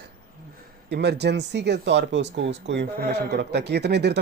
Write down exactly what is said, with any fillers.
emergency के तौर पे उसको उसको इन्फॉर्मेशन को रखता है कि इतनी देर तक